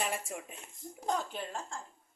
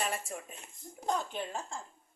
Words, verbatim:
തിളച്ചോട്ടെ. ബാക്കിയുള്ള കാര്യം